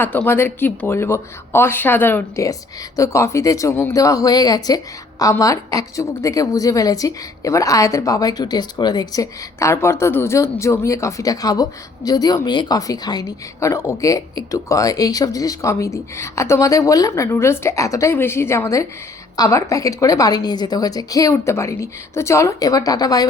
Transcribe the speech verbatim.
আর তোমাদের কি বলবো, অসাধারণ টেস্ট। তো কফিতে চুমুক দেওয়া হয়ে গেছে আমার, এক চুমুক দেখে বুঝে ফেলেছি। এবার আয়াতের বাবা একটু টেস্ট করে দেখছে, তারপর তো দুজন জমিয়ে কফিটা খাবো। যদিও মেয়ে কফি খায়নি, কারণ ওকে একটু এইসব জিনিস কমই দিই। আর তোমাদের বললাম না, নুডলসটা এতটাই বেশি যে আমাদের আবার প্যাকেট করে বাড়ি নিয়ে যেতে হয়েছে, খেয়ে উঠতে পারিনি। তো চলো এবার টাটা বাই।